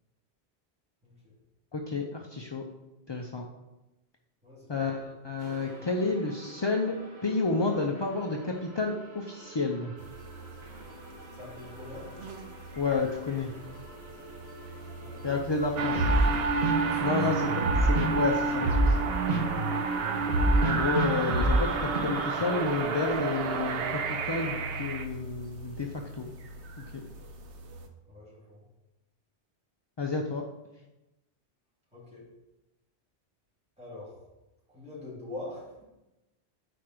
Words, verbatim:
Ok, artichaut, intéressant. Euh, euh, quel est le seul pays au monde à ne pas avoir de capitale officielle? Ouais, tu connais. Et à côté de la France. Non, non, c'est c'est- ouais, c'est ça, la Suisse. En gros, euh, ils ont pas de capitale officielle, mais Berne est capitale de, de facto. Ok. Vas-y, à toi.